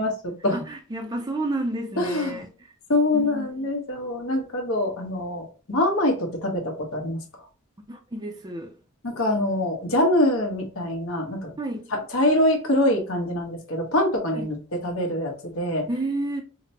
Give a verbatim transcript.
ますちょっと。やっぱそうなんですね。そうなんですよ。なんかあの、あのマーマイトって食べたことありますか？ないです。なんかあのジャムみたいな、なんかはい。茶茶色い黒い感じなんですけど、パンとかに塗って食べるやつで、えー、